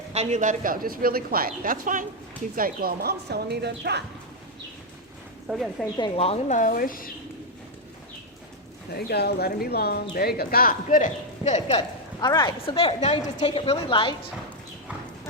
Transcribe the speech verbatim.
And you let it go, just really quiet. That's fine. He's like, well, Mom's telling me to try. So again, same thing, long and lowish. There you go, let him be long. There you go, got it, good, good, good. All right, so there, now you just take it really light.